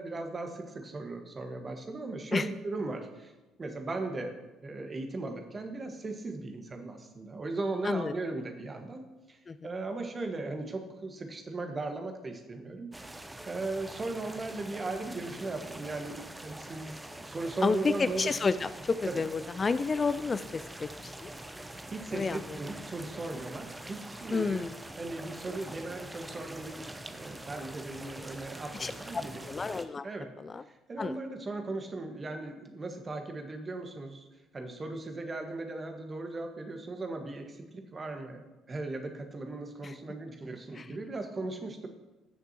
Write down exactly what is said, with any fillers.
Biraz daha sık sık soru sormaya başladım ama şöyle bir durum var. Mesela ben de, eee, eğitim alırken biraz sessiz bir insanım aslında. O yüzden onları Anladım. anlıyorum da bir yandan. Hı Eee, hı. ama şöyle, hani, çok sıkıştırmak, darlamak da istemiyorum. Eee, sonra onlarla bir ayrı bir görüşme yaptım. Yani, hani, siz soru Ama sorduğunuz zaman peki bir şey doğru soracağım, çok özür Tabii. dilerim burada. Hangileri olduğunu nasıl tespit etmiştin? Hiç Orayı sesli tutup anlayamadım. hiç soru sormuyorlar. Hiç, eee, Hımm. hani, bir soru genel bir soru sorduğunda hiç, eee, sadece beni öne Bir şey atmıyorlar gibi. Evet. falan. Hani, Anladım. onlarla sonra konuştum. Yani, nasıl takip edebiliyor musunuz? Hani, soru size geldiğinde genelde doğru cevap veriyorsunuz ama bir eksiklik var mı? Ya da katılımınız konusunda ne düşünüyorsunuz gibi biraz konuşmuştuk.